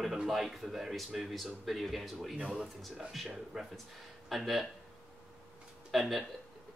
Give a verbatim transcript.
whatever like for various movies or video games or what you know, all the things that that show reference, and that and that